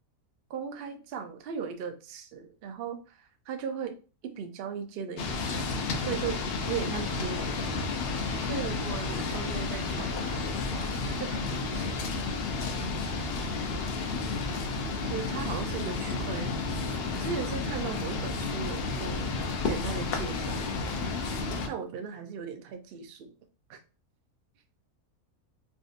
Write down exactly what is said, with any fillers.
公开账，它有一个词，然后它就会一笔交易接的意思，所以就有点像金融。所以我有时候就会在上面就是它好像是一个区块链。之前是看到某一本书有简单的介绍，但我觉得还是有点太技术了。